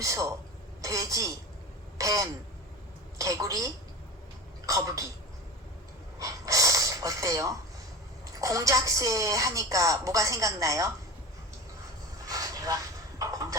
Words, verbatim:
소, 돼지, 뱀, 개구리, 거북이. 어때요? 공작새 하니까 뭐가 생각나요? 제가